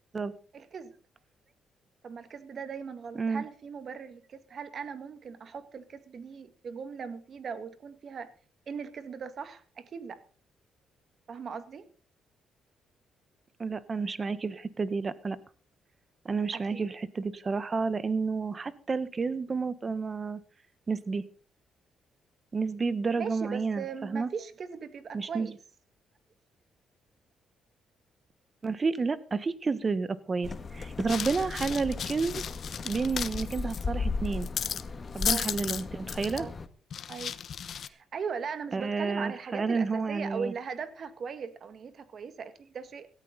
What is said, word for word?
بالضبط. الكذب. طب ما الكذب ده دايما غلط، إمم. هل في مبرر للكذب؟ هل انا ممكن احط الكذب دي في جملة مفيدة وتكون فيها ان الكذب ده صح؟ اكيد لا. فاهمة قصدي؟ لأ، أنا مش معاكِ في الحتّة دي، لأ، لأ، أنا مش معاكِ في اكيد. الحتّة دي بصراحة، لإنه حتى الكذب مت ما نسبي. نسبي بدرجة ماشي، بس معيّنة، ما فاهمة؟ فيش كذب بيبقى مش نس كويس. ما في لأ، في كذب بيبقى كويس، إذا ربنا حلّل الكذب بين إنِّك أنتِ هتصالح اتنين، ربنا اه حلّله، أنتِ متخيّلة؟ اه ايوه ايوه، لا انا مش بتكلم آآ عن الحاجات فقال إن هو الاساسيه او يعني اللي هدفها كويس او نيتها كويسه، اكيد ده شيء